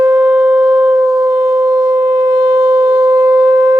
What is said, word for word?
(no speech)